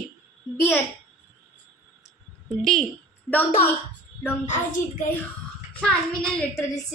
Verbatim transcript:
Beer. D doggy. Doggy जीत गई। छानवी ने literacy